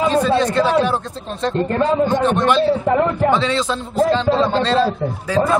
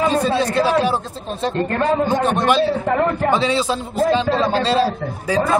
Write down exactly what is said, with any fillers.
quince días queda claro que este consejo nunca fue válido. Más bien ellos están buscando la manera de entrar